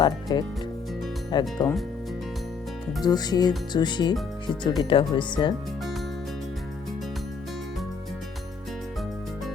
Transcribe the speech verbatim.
Perfect, একদম juicy juicy খিচুড়িটা হয়েছে।